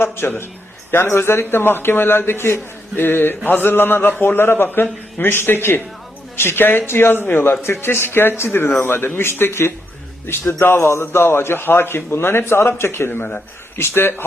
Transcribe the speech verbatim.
Arapçadır. Yani özellikle mahkemelerdeki e, hazırlanan raporlara bakın. Müşteki, şikayetçi yazmıyorlar. Türkçe şikayetçidir normalde. Müşteki, işte davalı, davacı, hakim, bunların hepsi Arapça kelimeler. İşte